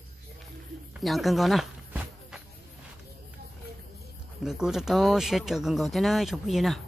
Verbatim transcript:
Nhà cần con nào người cô cho tôi sẽ chờ cần con thế này chụp cái gì nào